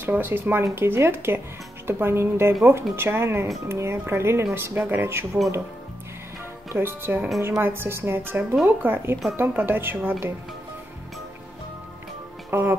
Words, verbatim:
Если у вас есть маленькие детки, чтобы они, не дай бог, нечаянно не пролили на себя горячую воду. То есть нажимается снятие блока и потом подача воды.